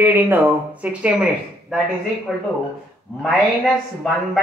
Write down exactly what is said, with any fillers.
in sixty minutes, that is equal to minus one by